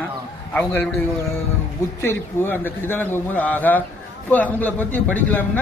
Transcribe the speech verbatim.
அவங்களுடைய உச்சரிப்பு அந்த இதெல்லாம் போகும்போது ஆகா இப்போ அவங்கள பற்றி படிக்கலாம்னா